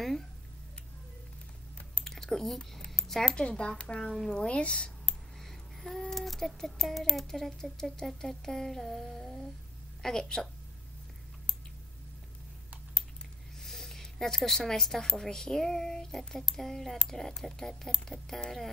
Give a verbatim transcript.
Let's go eat. Sorry if there's background noise. Okay, so let's go show my stuff over here.